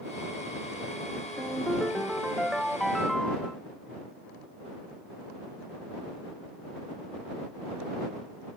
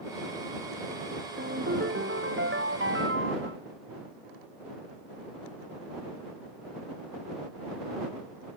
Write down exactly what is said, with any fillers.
(no speech)